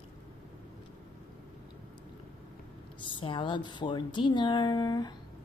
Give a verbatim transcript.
Salad for dinner.